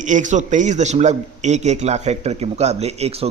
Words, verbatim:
एक सौ तेईस दशमलव एक एक लाख हेक्टेयर के मुकाबले एक सौ